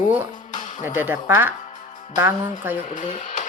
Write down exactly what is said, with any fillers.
nadadapa, bangon kayo uli.